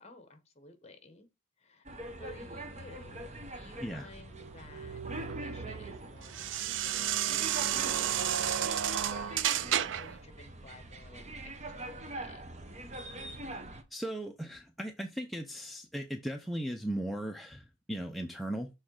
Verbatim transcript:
Oh, absolutely. So, do you Yeah. find that depression is easily diagnosed, or have you been flagging a little bit more early? So I, I think it's it it definitely is more, you know, internal.